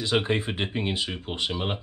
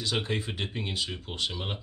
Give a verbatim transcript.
It's okay for dipping in soup or similar.